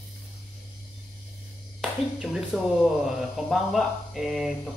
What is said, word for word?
はい、今日もレッツをこんばんは。えーと